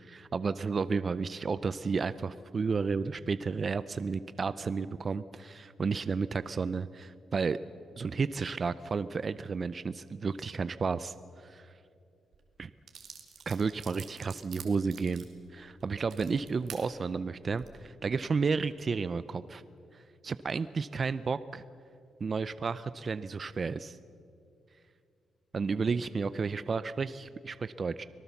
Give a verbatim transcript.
Aber das ist auf jeden Fall wichtig, auch dass sie einfach frühere oder spätere Arzttermine, Arzttermine bekommen und nicht in der Mittagssonne, weil so ein Hitzeschlag, vor allem für ältere Menschen, ist wirklich kein Spaß. Kann wirklich mal richtig krass in die Hose gehen. Aber ich glaube, wenn ich irgendwo auswandern möchte, da gibt es schon mehrere Kriterien in meinem Kopf. Ich habe eigentlich keinen Bock, eine neue Sprache zu lernen, die so schwer ist. Dann überlege ich mir, okay, welche Sprache spreche ich? Ich spreche Deutsch.